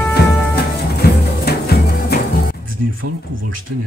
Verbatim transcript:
W Niewolku w Olsztynie